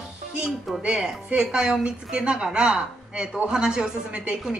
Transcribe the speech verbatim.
ヒントで正解を見つけながら、えーと、お話を進めていくみたいな